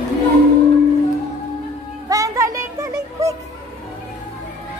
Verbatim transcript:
Van, darling, darling, quick.